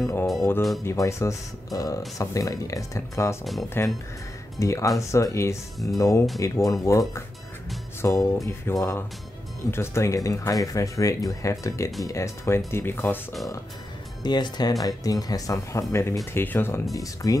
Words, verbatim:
or older devices, uh, something like the S ten Plus or Note ten? The answer is no, it won't work. So if you are interested in getting high refresh rate, you have to get the S twenty, because uh, the S ten I think has some hardware limitations on the screen.